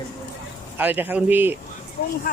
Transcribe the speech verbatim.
อะไรนะคะคุณพี่กุ้งค่ะ